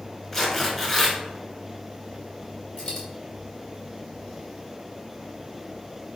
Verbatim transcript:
(no speech)